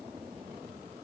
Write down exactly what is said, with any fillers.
(no speech)